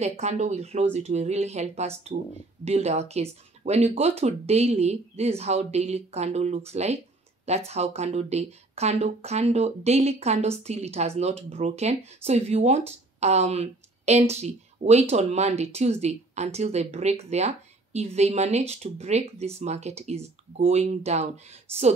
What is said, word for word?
the candle will close, it will really help us to build our case. When you go to daily, this is how daily candle looks like. That's how candle day candle candle daily candle still it has not broken. So if you want um entry, wait on Monday, Tuesday until they break there. If they manage to break, this market is going down. So